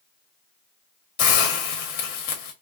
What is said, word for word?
(no speech)